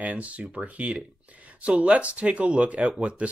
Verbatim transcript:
and superheating. So let's take a look at what this